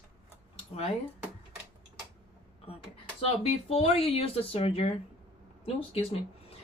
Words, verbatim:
right? Okay, so before you use the serger, no, excuse me,